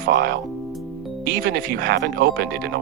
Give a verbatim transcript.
file. Even if you haven't opened it in a